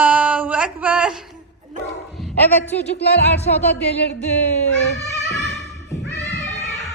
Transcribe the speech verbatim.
Allahu Ekber. Evet çocuklar aşağıda delirdi.